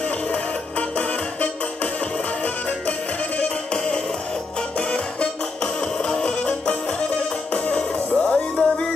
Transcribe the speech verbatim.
(no speech)